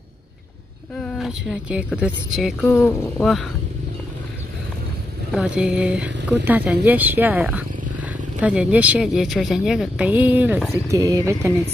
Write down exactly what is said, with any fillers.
Chả chị cô tôi chị cô wow rồi thì cô ta chẳng biết gì à ta chẳng biết gì cho chẳng biết cái tí rồi chị với tình